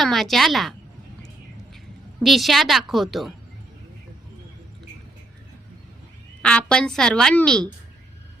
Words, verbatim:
समाजाला दिशा दाखवतो. आपण सर्वांनी